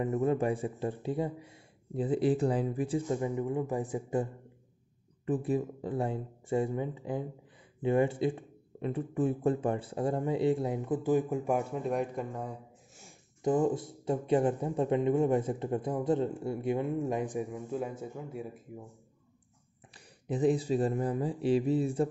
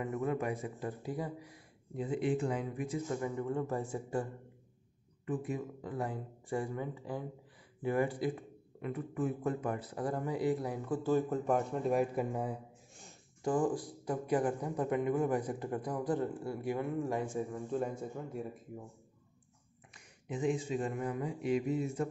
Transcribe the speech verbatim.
Perpendicular bisector, ठीक है। जैसे एक line which is perpendicular bisector to give line segment and divides it into two equal parts. अगर हमें एक लाइन को दो इक्वल पार्ट्स में डिवाइड करना है तो उस तब क्या करते हैं, परपेंडिकुलर बाइसेक्टर करते हैं of the given line segment, जो लाइन सेगमेंट दे रखी हो। जैसे इस फिगर में हमें ए बी इज द